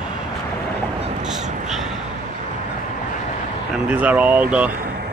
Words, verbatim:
And these are all the